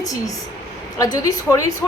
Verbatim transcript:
আর যদি শরীর